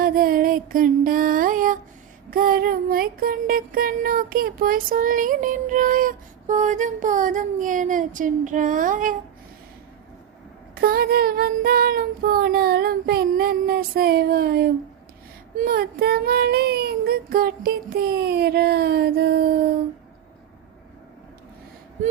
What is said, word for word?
காதலை கண்டாயா கருமை கொண்ட கண்ணோக்கி போய் சொல்லி நின்றாயா போதும் போதும் என சென்றாயா காதல் வந்தாலும் போனாலும் பெண் என்ன செய்வாயோ முத்தமலை இங்கு கொட்டி தீராதோ